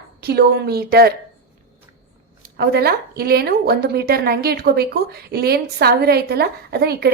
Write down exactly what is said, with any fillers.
Kilometre. ಹೌದಲ್ಲ, ಇಲ್ಲೇನು ಒಂದು ಮೀಟರ್ ನಂಗೆ ಇಟ್ಕೋಬೇಕು, ಇಲ್ಲೇನು ಸಾವಿರ ಐತಲ್ಲ ಅದನ್ನ ಈ ಕಡೆ